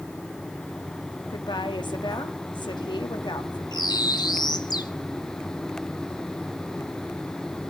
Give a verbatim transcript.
Goodbye, Isabel, said he without